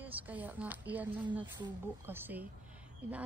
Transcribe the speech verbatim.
Yes, kaya nga yan ang natubo kasi ina